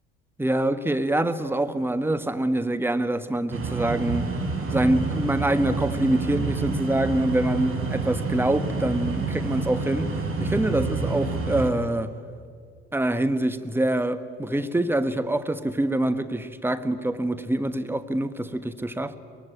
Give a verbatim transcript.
Ja, okay. Ja, das ist auch immer, ne, das sagt man ja sehr gerne, dass man sozusagen sein mein eigener Kopf limitiert mich sozusagen und wenn man etwas glaubt, dann kriegt man's auch hin. Ich finde, das ist auch, äh, in einer Hinsicht sehr richtig. Also, ich habe auch das Gefühl, wenn man wirklich stark genug glaubt, dann motiviert man sich auch genug, das wirklich zu schaffen.